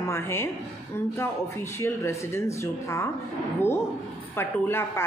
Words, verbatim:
है उनका official residence जो था वो पटोला